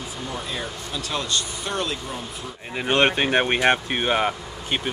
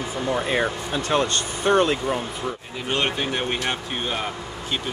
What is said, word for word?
for more air until it's thoroughly grown through. And another thing that we have to uh, keep in